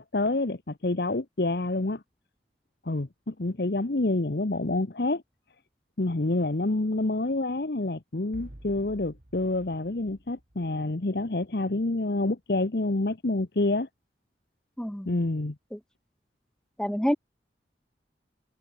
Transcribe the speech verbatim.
tới để mà thi đấu quốc gia luôn á. Ừ, nó cũng sẽ giống như những cái bộ môn khác, nhưng mà hình như là nó nó mới quá nên là cũng chưa có được đưa vào cái danh sách mà thi đấu thể thao với uh, quốc gia với mấy cái môn kia á. Ờ. Ừ. Tại mình thấy